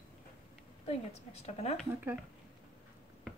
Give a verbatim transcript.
I think it's mixed up enough. Okay.